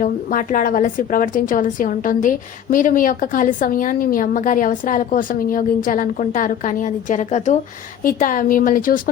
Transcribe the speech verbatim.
మాట్లాడవలసి ప్రవర్తించవలసి ఉంటుంది. మీరు మీ యొక్క ఖాళీ సమయాన్ని మీ అమ్మగారి అవసరాల కోసం వినియోగించాలనుకుంటారు, కానీ అది జరగదు. ఇత మిమ్మల్ని చూసుకుని